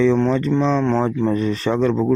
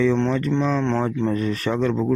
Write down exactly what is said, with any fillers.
મોજમાં મોજ મજે સાગર ભગુડા